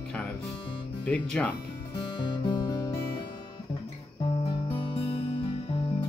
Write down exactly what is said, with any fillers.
kind of big jump.